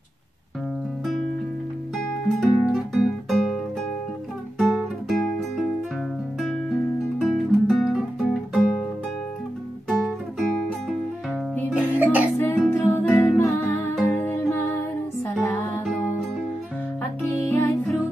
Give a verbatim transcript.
Vivimos dentro del mar, del mar salado. Aquí hay fruta.